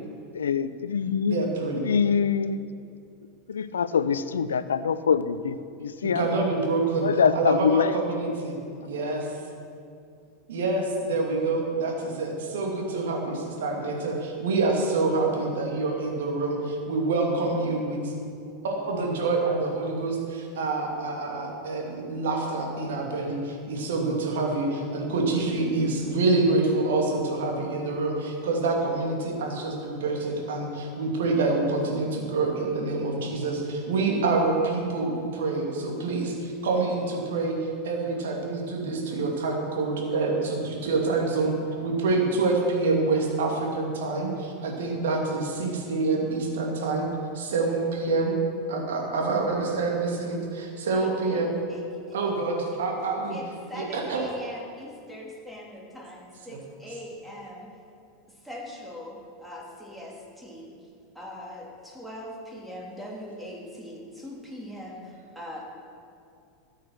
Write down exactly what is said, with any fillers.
three, yeah, three, three parts of the stool that cannot fall again. You see it how cannot be broken. That's Alabama community. Yes. Yes, there we go. That is it. So good to have you, Sister Agneta. We are so happy that you're in the room. We welcome you with all the joy of the Holy Ghost uh, uh, and laughter in our belly. It's so good to have you. And Coach Ife is really grateful also to have you in the room because that community has just been birthed, and we pray that it will continue to grow in the name of Jesus. We are a people who pray, so please come in to pray every time. Please do this to your time code, uh, to, to your time zone. We pray twelve p m West African time. I think that is six a m Eastern time, seven p m I, I, I understand this, seven p m Oh God, I, I, it's seven a m Eastern Standard Time, six a m Central uh, C S T, uh, twelve p m W A T, two p m Uh,